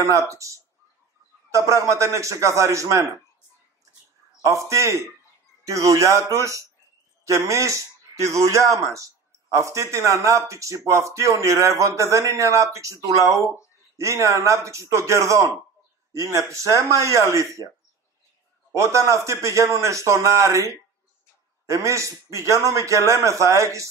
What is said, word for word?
ανάπτυξη. Τα πράγματα είναι ξεκαθαρισμένα. Αυτή τη δουλειά τους και εμείς τη δουλειά μας. Αυτή την ανάπτυξη που αυτοί ονειρεύονται δεν είναι η ανάπτυξη του λαού, είναι η ανάπτυξη των κερδών. Είναι ψέμα ή αλήθεια? Όταν αυτοί πηγαίνουν στον Άρη, εμείς πηγαίνουμε και λέμε θα έχεις